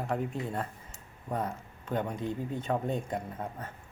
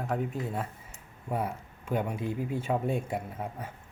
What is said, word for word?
นะครับพี่ๆนะว่าเผื่อบางทีพี่ๆชอบเลขกันนะครับอ่ะ